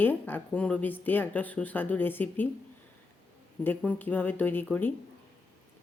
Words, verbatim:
দিয়ে আর কুমড়ো বীজ দিয়ে একটা সুস্বাদু রেসিপি দেখুন কিভাবে তৈরি করি।